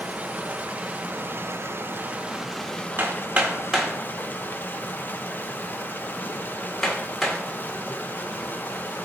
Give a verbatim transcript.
(no speech)